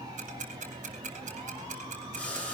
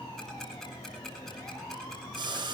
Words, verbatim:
(no speech)